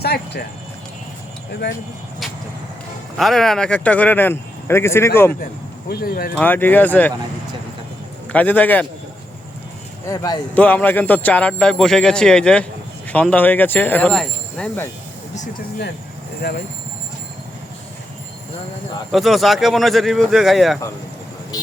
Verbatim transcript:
চারটা এই বাইরে আরে না না একটা করে নেন এটা কি চিনি কম হ্যাঁ ঠিক আছে খাইতে থাকেন তো আমরা কিন্তু চার আড্ডায় বসে গেছি এই যে সন্ধ্যা হয়ে গেছে এখন নাইম ভাই বিস্কুট নেন যা ভাই তো চা কেমন হয়েছে রিভিউ দিয়ে খাইয়া